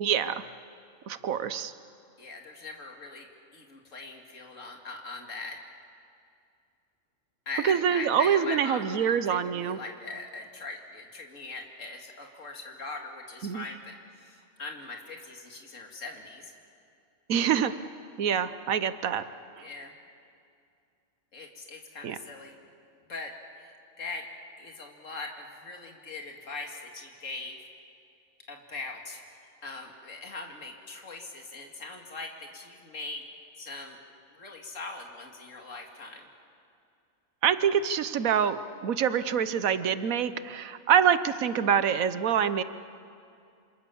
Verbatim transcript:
Yeah, of course. Yeah, there's never a really even playing field on o on that. I Because I there's I I know always my gonna have mom didn't years on typically you. like, uh uh, try to treat me a as, of course, her daughter, which is Mhm. fine, but I'm in my fifties and she's in her seventies. Yeah. Yeah, I get that. Yeah. It's it's kinda Yeah. silly, but that is a lot of really good advice that you gave about, um, eh, how to make choices, and it sounds like that you've made some really solid ones in your lifetime. I think it's just about whichever choices I did make, I like to think about it as, well, I ma